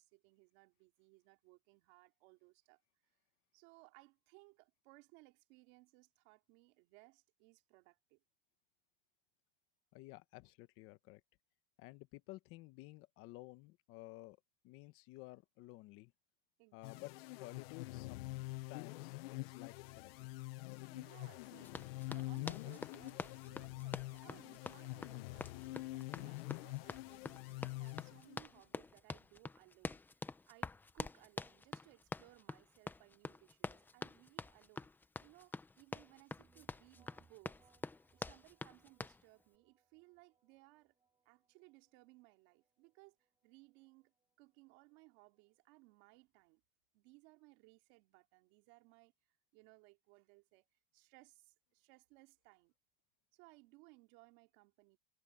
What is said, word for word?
sitting, he's not busy, he's not working hard, all those stuff. So I think personal experiences taught me rest is productive. Uh, yeah, absolutely, you are correct. And people think being alone uh, means you are lonely, uh, but Exactly. solitude sometimes feels like therapy. And honestly, solitude helps me enjoy life more. Nowadays, I have this few hobbies that I do alone. I cook alone just to explore myself by new dishes. I read alone. You know, even when I sit to read books, if somebody comes and disturb me, it feels like they are actually disturbing my life, because reading, cooking, all my hobbies are my time. These are my reset button. These are my, you know, like what they'll say, stress stressless time. So I do enjoy my company.